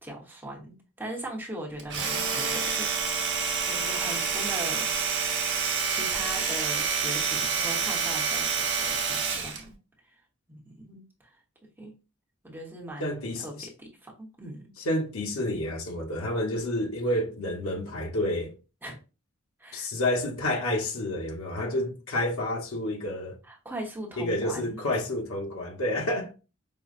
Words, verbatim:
脚酸，但是上去我觉得蛮舒服的，就是很真的其他的食品会看到这样子的影响。嗯，对，我觉得是蛮特别的地方。嗯，像迪士尼啊什么的，他们就是因为人们排队实在是太碍事了，有没有？他就开发出一个快速通关，一个就是快速通关，对啊。